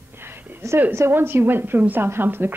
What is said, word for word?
So, so once you went from Southampton